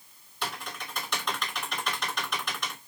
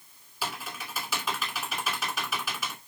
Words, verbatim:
(no speech)